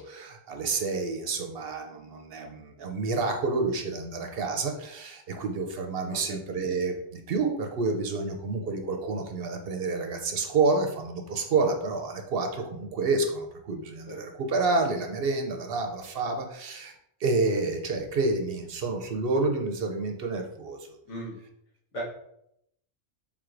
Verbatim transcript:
alle sei, insomma non non è un è un miracolo riuscire ad andare a casa e quindi devo fermarmi sempre di più, per cui ho bisogno comunque di qualcuno che mi vada a prendere i ragazzi a scuola, che fanno dopo scuola, però alle quattro comunque escono, per cui bisogna andare a recuperarli, la merenda, la raba, la fava. E cioè, credimi, sono sull'orlo di un esaurimento nervoso. Mh. Beh